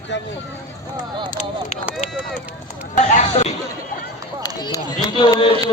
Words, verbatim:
দ্বিতীয়